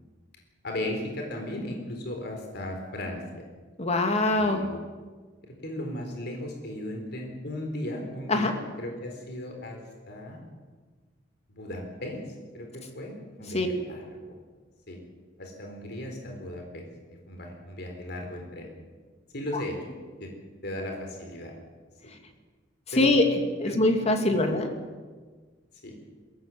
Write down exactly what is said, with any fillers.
a Bélgica también, e incluso hasta Francia. Guau. Eh, creo que lo más lejos que he ido en tren un día, un Ajá. día, creo que ha sido hasta Budapest, creo que fue, un viaje Sí. largo, sí, hasta Hungría, hasta Budapest, que fue un vaje un viaje largo en tren. Sí los he hecho, que te da la facilidad, sí. Pero Sí, es creo muy fácil, ¿verdad? Sí.